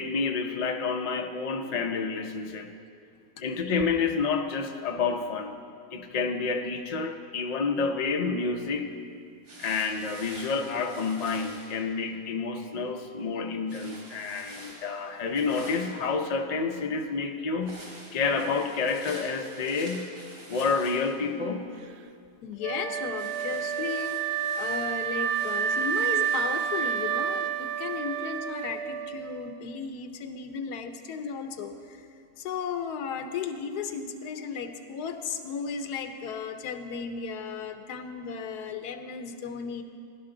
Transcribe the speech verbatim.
made me reflect on my own family relationship. Entertainment is not just about fun, it can be a teacher. Even the way music and uh, visual are combined can make emotions more intense. And uh, have you noticed how certain series make you care about character as they were real people? Yes, obviously, uh, like uh, cinema is powerful, you know, it can influence our attitude, beliefs, and even lifestyles also. So, uh, they give us inspiration like sports movies like uh, Chak De India, Dangal, M S Dhoni,